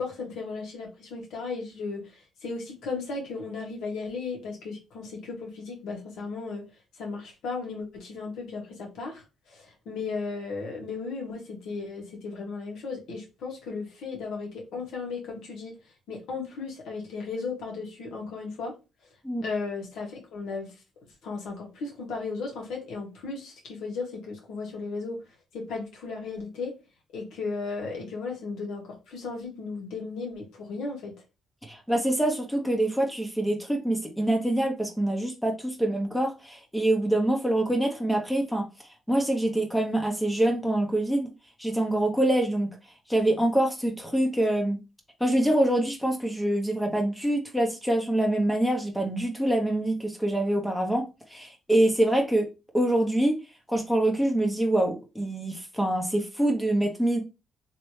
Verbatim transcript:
ça me fait relâcher la pression, et cetera. Et je... c'est aussi comme ça qu'on arrive à y aller, parce que quand c'est que pour le physique, bah sincèrement, euh, ça marche pas, on est motivé un peu, puis après ça part. Mais, euh, mais oui, oui, moi c'était c'était vraiment la même chose. Et je pense que le fait d'avoir été enfermé, comme tu dis, mais en plus avec les réseaux par-dessus, encore une fois, Mm. euh, ça fait qu'on a... Enfin, c'est encore plus comparé aux autres, en fait. Et en plus, ce qu'il faut se dire, c'est que ce qu'on voit sur les réseaux, c'est pas du tout la réalité. Et que, euh, et que voilà, ça nous donnait encore plus envie de nous démener, mais pour rien, en fait. Bah c'est ça, surtout que des fois tu fais des trucs, mais c'est inatteignable parce qu'on n'a juste pas tous le même corps. Et au bout d'un moment, faut le reconnaître. Mais après, enfin, moi je sais que j'étais quand même assez jeune pendant le Covid. J'étais encore au collège, donc j'avais encore ce truc. euh, Enfin, je veux dire, aujourd'hui, je pense que je vivrais pas du tout la situation de la même manière. J'ai pas du tout la même vie que ce que j'avais auparavant. Et c'est vrai que aujourd'hui, quand je prends le recul, je me dis waouh, il- enfin, c'est fou de m'être mis